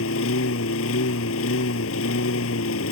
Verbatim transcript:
(no speech)